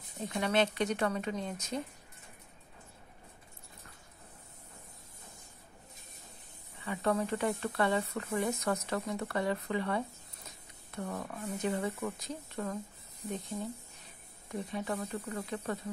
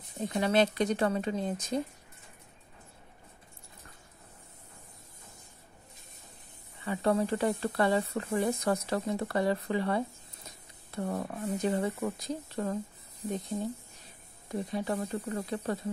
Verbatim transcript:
এখানে আমি এক কেজি টমেটো নিয়েছি। আর টমেটোটা একটু কালারফুল হলে সসটাও কিন্তু কালারফুল হয়। তো আমি যেভাবে করছি চলুন দেখে নিই। তো এখানে টমেটোগুলোকে প্রথমে